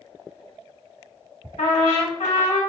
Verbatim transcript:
(no speech)